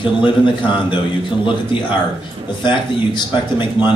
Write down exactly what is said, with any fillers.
You can live in the condo, you can look at the art. The fact that you expect to make money